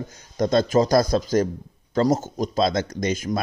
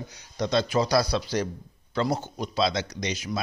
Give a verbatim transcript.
तथा चौथा सबसे प्रमुख उत्पादक देश